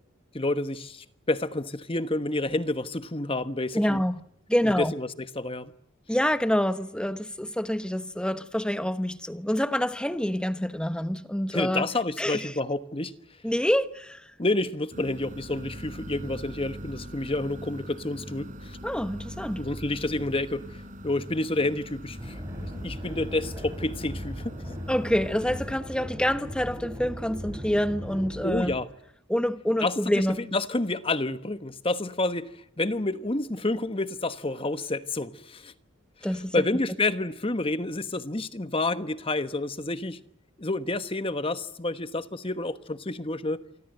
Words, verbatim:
Die Leute sich besser konzentrieren können, wenn ihre Hände was zu tun haben, basically. Genau, Und die genau. deswegen was Snacks dabei haben. Ja, genau, das ist äh, das ist tatsächlich das, äh, trifft wahrscheinlich auch auf mich zu. Sonst hat man das Handy die ganze Zeit in der Hand und, Äh, äh das habe ich zum Beispiel überhaupt nicht. Ne? Ne, ne, ich benutze mein Handy auch nicht sonderlich viel für irgendwas, wenn ich ehrlich bin. Das ist für mich einfach nur 'n Kommunikationstool. Oh, interessant. Ansonsten liegt das irgendwo in der Ecke. Jo, ich bin nicht so der Handytyp. Ich ich bin der Desktop-PC-Typ. Okay, das heißt, du kannst dich auch die ganze Zeit auf den Film konzentrieren und, Oh äh, ja. ohne ohne Das ist tatsächlich so Probleme. viel das können wir alle übrigens. Das ist quasi wenn du mit uns 'n Film gucken willst, ist das Voraussetzung. Das ist ja Weil wenn wir perfekt. später über den Film reden, ist ist das nicht in vagen Details, sondern es ist tatsächlich so: „In der Szene war das zum Beispiel ist das passiert“ und auch schon zwischendurch, ne?